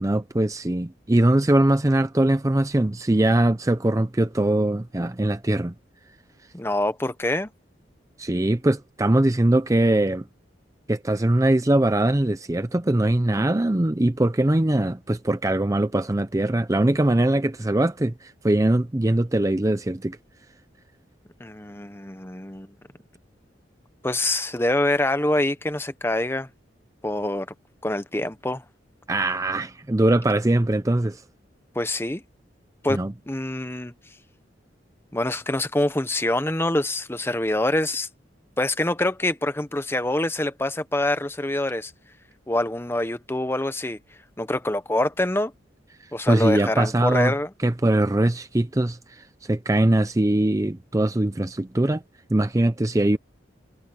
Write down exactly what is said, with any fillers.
No, pues sí. ¿Y dónde se va a almacenar toda la información si ya se corrompió todo ah, en la Tierra? No, ¿por qué? Sí, pues estamos diciendo que, que estás en una isla varada en el desierto, pues no hay nada. ¿Y por qué no hay nada? Pues porque algo malo pasó en la Tierra. La única manera en la que te salvaste fue yendo- yéndote a la isla desértica. Mm, pues debe haber algo ahí que no se caiga por con el tiempo. Ah, dura para siempre entonces. Pues sí. Pues No. mm, bueno, es que no sé cómo funcionan, ¿no? Los, los servidores. Pues es que no creo que, por ejemplo, si a Google se le pasa a apagar los servidores o a alguno a YouTube o algo así, no creo que lo corten, ¿no? O sea, Pues lo si ya ha dejarán pasado correr. que por errores chiquitos se caen así toda su infraestructura. Imagínate si hay